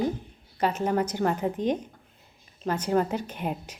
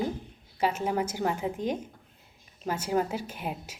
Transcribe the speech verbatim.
কাতলা মাছের মাথা দিয়ে মাছের মাথার ঘ্যাট।